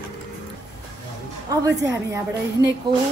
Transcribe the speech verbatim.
अब चाहिँ हामी यहाँबाट हिँडेको